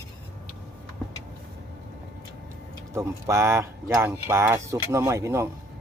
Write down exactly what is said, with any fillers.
ต้มปลาย่างปลาซุปหน่อไม้พี่น้อง